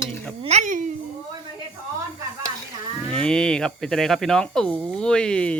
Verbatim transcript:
นี่ครับนั่นนี่ครับเป็นอะไรครับพี่น้องโอ้ย